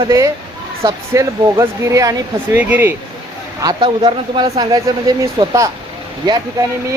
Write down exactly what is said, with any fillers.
मध्ये सपसेल बोगसगिरी आणि फसवेगिरी. आता उदाहरण तुम्हाला सांगायचं म्हणजे मी स्वतः या ठिकाणी मी